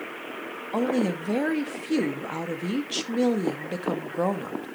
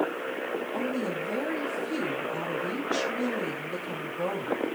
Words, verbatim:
Only a very few out of each million become grown-up.